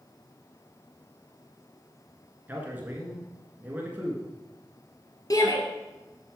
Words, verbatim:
Counter's waiting. They were the clue. Damn it!